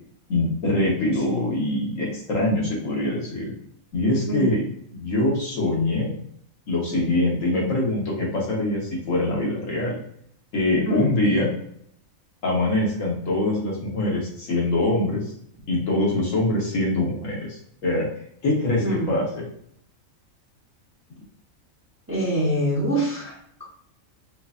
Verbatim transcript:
intrépido y extraño, se podría decir. Y es Mm. que yo soñé lo siguiente, y me pregunto qué pasaría si fuera la vida real. Que un Mm. día amanezcan todas las mujeres siendo hombres y todos los hombres siendo mujeres. Eh, ¿qué crees que Mm. pase? Eh, uf.